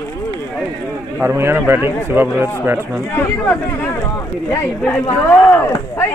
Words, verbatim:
அருமையான batting Siva brothers batsman.